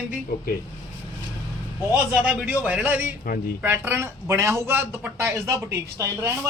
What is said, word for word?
Okay ਬਹੁਤ ਜ਼ਿਆਦਾ video viral ਹੈ ਜੀ। ਹਾਂਜੀ ਪੈਟਰਨ ਬਣਿਆ ਹੋਊਗਾ, ਦੁਪੱਟਾ ਇਸ ਦਾ ਬੁਟੀਕ ਸਟਾਈਲ ਰਹਿਣ ਵਾਲਾ।